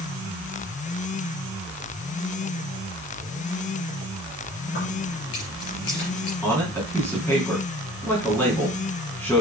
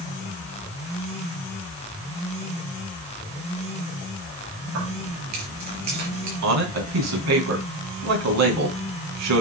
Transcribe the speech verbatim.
On it, a piece of paper, like a label,